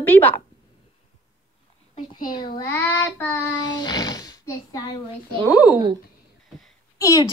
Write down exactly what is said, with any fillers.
Bebop. Okay, bye bye. The sign was saying. Ooh. You